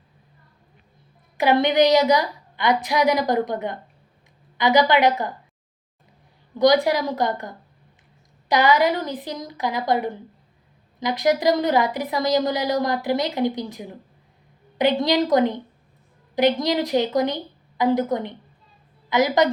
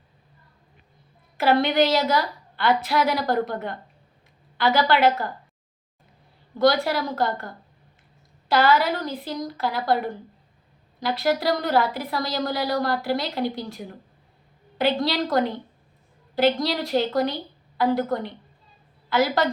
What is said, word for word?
క్రమ్మివేయగా ఆచ్ఛాదన పరుపగా, అగపడక గోచరము కాక, తారలు నిసిన్ కనపడున్, నక్షత్రములు రాత్రి సమయములలో మాత్రమే కనిపించును. ప్రజ్ఞన్ కొని, ప్రజ్ఞను చేకొని అందుకొని, అల్ప